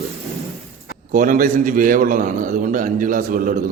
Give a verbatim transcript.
കോലം റൈസ് ഇഞ്ചി വേവുള്ളതാണ്, അതുകൊണ്ട് അഞ്ച് ഗ്ലാസ് വെള്ളം എടുക്കുന്നു.